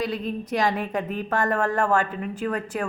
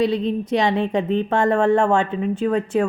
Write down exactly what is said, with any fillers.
వెలిగించే అనేక దీపాల వల్ల వాటి నుంచి వచ్చే